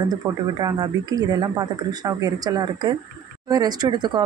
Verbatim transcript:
வந்து போட்டு விடுறாங்க அபிக்கு. இதெல்லாம் பார்த்த கிருஷ்ணாவுக்கு எரிச்சலாக இருக்குது. ரெஸ்ட் எடுத்துக்கோ